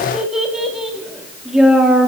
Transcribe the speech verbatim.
Your